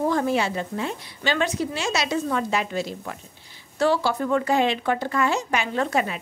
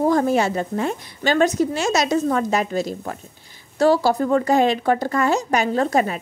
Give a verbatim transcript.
वो हमें याद रखना है। मेंबर्स कितने हैं that is not that very important. तो कॉफ़ी बोर्ड का हेडक्वार्टर कहाँ है? बैंगलोर कर्नाटक।